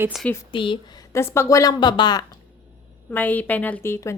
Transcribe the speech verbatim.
it's fifty. Tapos pag walang baba, may penalty, twenty